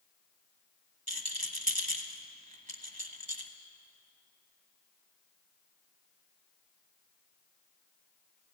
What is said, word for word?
(no speech)